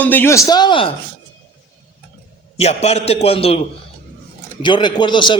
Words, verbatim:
donde yo estaba. Y aparte, cuando yo recuerdo esa